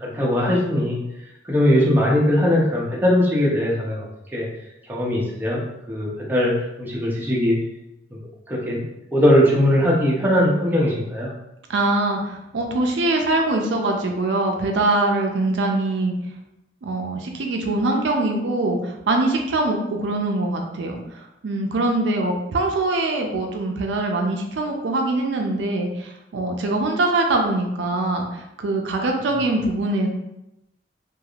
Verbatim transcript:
라고 하시니 그러면 요즘 많이들 하는 그런 배달 음식에 대해서는 어떻게 경험이 있으세요? 그 배달 음식을 드시기 음 그렇게 오더를 주문을 하기 편한 환경이신가요? 아. 어 도시에 살고 있어 가지고요. 배달을 굉장히 어 시키기 좋은 환경이고 많이 시켜 먹고 그러는 것 같아요. 음 그런데 뭐 평소에 뭐 좀 배달을 많이 시켜 먹고 하긴 했는데 어 제가 혼자 살다 보니까 그 가격적인 부분에